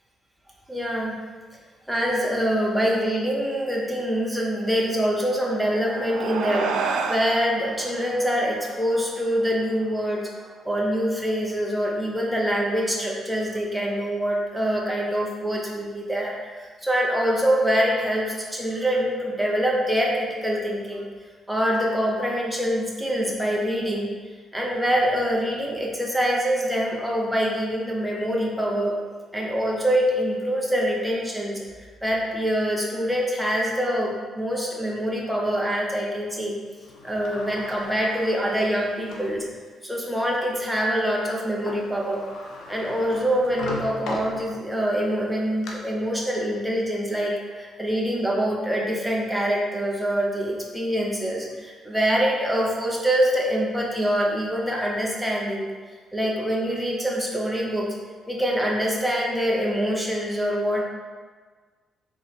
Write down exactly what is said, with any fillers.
Yeah, as uh, by reading the things, um, there is also some development in them where the children are exposed to the new words or new phrases or even the language structures. They can know what uh, kind of words will be there. So, and also where it helps children to develop their critical thinking or the comprehension skills by reading, and where uh, reading exercises them uh, by giving the memory power, and also it improves the retentions where uh, students has the most memory power, as I can see, uh, when compared to the other young peoples. So small kids have a lot of memory power. And also when we talk about this uh, emo- when emotional intelligence, like reading about uh, different characters or the experiences, where it uh, fosters the empathy or even the understanding. Like when you read some storybooks, we can understand their emotions or what